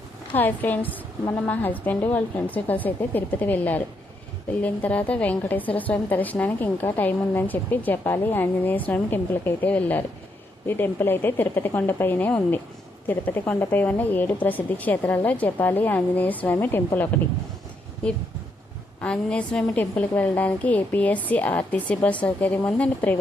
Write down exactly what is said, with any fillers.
Hi friends, మొన్న మా husband వాళ్ళ ఫ్రెండ్స్ కలిసి అయితే తిరుపతి వెళ్ళారు. వెళ్ళిన తర్వాత వెంకటేశ్వర స్వామి దర్శనానికి ఇంకా టైం ఉందని చెప్పి జపాలి ఆంజనేయ స్వామి టెంపుల్కి అయితే వెళ్ళారు. ఈ టెంపుల్ అయితే తిరుపతి కొండపైనే ఉంది. తిరుపతి కొండపై ఉన్న ఏడు ప్రసిద్ధి క్షేత్రాల్లో జపాలి ఆంజనేయ స్వామి టెంపుల్ ఒకటి. ఈ ఆంజనేయ స్వామి టెంపుల్కి వెళ్ళడానికి ఏపీఎస్సీ ఆర్టీసీ బస్ సౌకర్యం ఉంది అండ్ ప్రైవేట్